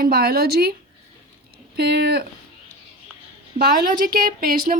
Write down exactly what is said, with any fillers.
biology, फिर biology के page number